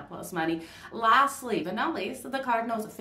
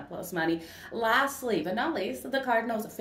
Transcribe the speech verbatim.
plus money. Lastly, but not least, the Cardinals